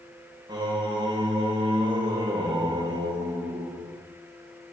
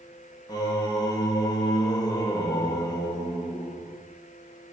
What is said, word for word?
Oh.